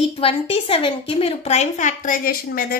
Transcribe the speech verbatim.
ఈ twenty seven కి మీరు ప్రైమ్ ఫ్యాక్టరైజేషన్ మెథడ్